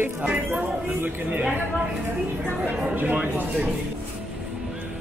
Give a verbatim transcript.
I'm looking here. Do you mind just taking?